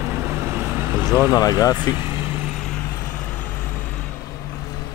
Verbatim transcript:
Buongiorno ragazzi.